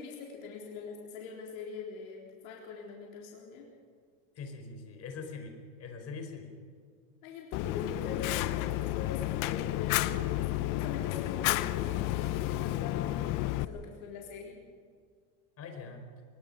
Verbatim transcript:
¿Viste que también salió, salió una serie de Falcon and the Winter Soldier? Sí, sí, sí, sí. Esa sí vi. Esa serie sí vi. Ay, entonces, justamente son como lo que fue la serie. Ah, ya.